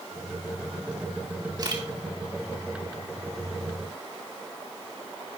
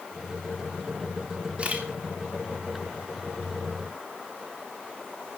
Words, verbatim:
(no speech)